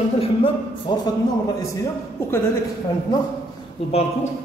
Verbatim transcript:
عندنا الحمام في غرفه النوم الرئيسيه، وكذلك عندنا البالكون